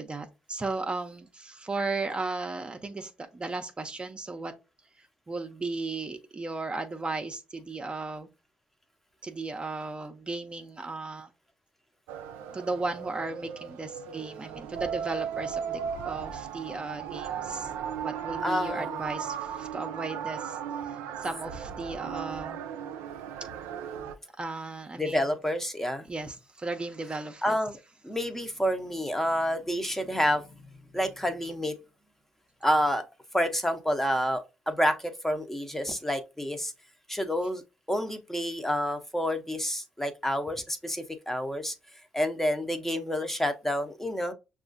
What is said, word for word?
that. So um for uh I think this is the, the last question. So what will be your advice to the uh to the uh gaming uh to the one who are making this game? I mean, to the developers of the of the uh games. What will be your Um, advice f- to avoid this some of the uh uh I mean, Developers, yeah. yes, for the game Um, developers. Maybe for me, uh, they should have like a limit. Uh, for example, uh, a bracket from ages like this should al- only play uh for this like hours, specific hours, and then the game will shut down. You know,